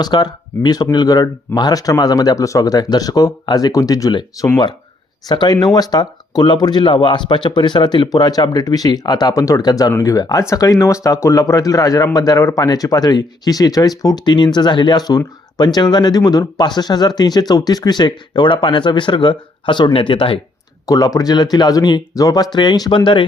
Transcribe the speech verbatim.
नमस्कार, मी स्वप्नील गरड. महाराष्ट्र माझामध्ये आपलं स्वागत आहे. दर्शको, आज एकोणतीस जुलै सोमवार सकाळी नऊ वाजता कोल्हापूर जिल्हा व आसपासच्या परिसरातील पुराच्या अपडेटविषयी आता आपण थोडक्यात जाणून घेऊया. आज सकाळी नऊ वाजता कोल्हापुरातील राजाराम बंधाऱ्यावर पाण्याची पातळी ही शेहेचाळीस फूट तीन इंच झालेली असून पंचगंगा नदीमधून पासष्ट हजार तीनशे चौतीस क्युसेक एवढा पाण्याचा विसर्ग हा सोडण्यात येत आहे. कोल्हापूर जिल्ह्यातील अजूनही जवळपास त्र्याऐंशी बंधारे